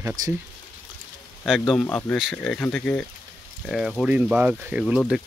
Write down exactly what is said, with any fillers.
দেখাচ্ছি একদম আপনি এখান থেকে হরিণ বাঘ এগুলো দেখতে